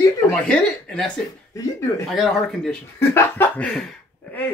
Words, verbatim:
You do I'm it. gonna hit it, and that's it. You do it. I got a heart condition. Hey.